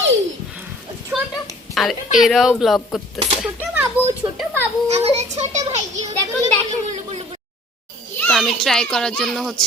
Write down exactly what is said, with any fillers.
আর এরাও ব্লগ করতেছে। ছোট বাবু ছোট বাবু আমাদের ছোট ভাইজি দেখুন দেখুন। তো আমি ট্রাই করার জন্য হচ্ছে